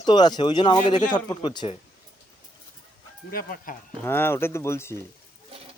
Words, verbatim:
তো আছে ওই জন্য আমাকে দেখে ছটফট করছে। হ্যাঁ ওটাই তো বলছি।